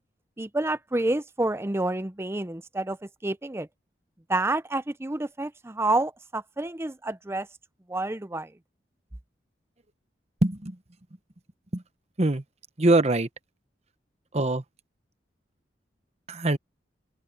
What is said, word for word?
People are praised for enduring pain instead of escaping it. That attitude affects how suffering is addressed worldwide. Hmm, you are right. Oh, and